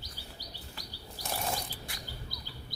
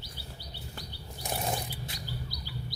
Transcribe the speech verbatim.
(no speech)